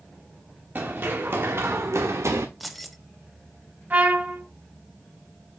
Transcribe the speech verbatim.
(no speech)